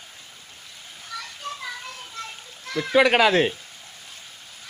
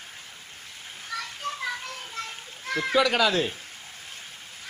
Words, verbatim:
വിട്ടുകൊടുക്കടാ അത്.